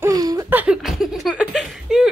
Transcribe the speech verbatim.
You